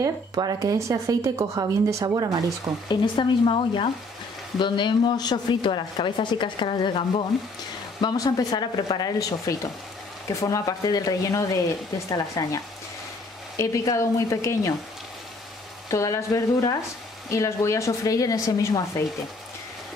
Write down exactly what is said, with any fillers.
para que ese aceite coja bien de sabor a marisco. En esta misma olla donde hemos sofrito las cabezas y cáscaras del gambón, vamos a empezar a preparar el sofrito, que forma parte del relleno de, de esta lasaña. He picado muy pequeño todas las verduras y las voy a sofreír en ese mismo aceite.